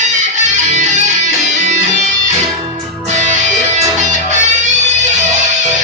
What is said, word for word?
(no speech)